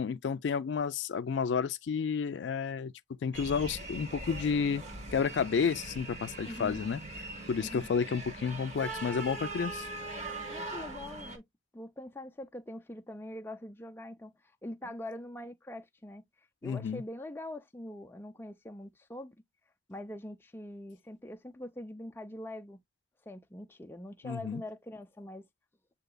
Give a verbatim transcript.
Então tem algumas, algumas horas que é, tipo, tem que usar os, um pouco de quebra-cabeça, assim, pra passar de fase, né? Por isso que eu falei que é um pouquinho complexo, mas é bom pra criança. Muito legal. Vou pensar nisso aí, porque eu tenho um filho também, ele gosta de jogar, então ele tá agora no Minecraft, né? Eu uhum. achei bem legal, assim, eu não conhecia muito sobre, mas a gente sempre, eu sempre gostei de brincar de Lego, sempre, mentira, eu não tinha uhum. Lego quando era criança, mas